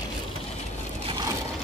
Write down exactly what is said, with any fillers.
(no speech)